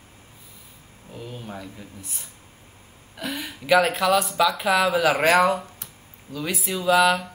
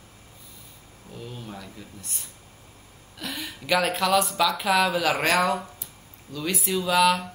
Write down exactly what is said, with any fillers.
Oh my goodness. Gallet Carlos, Baca, Villarreal, Luis Silva,